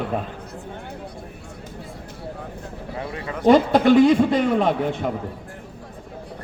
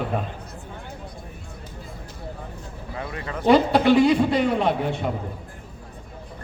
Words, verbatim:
ਉਹ ਤਕਲੀਫ ਦੇਣ ਲੱਗ ਗਿਆ ਸ਼ਬਦ।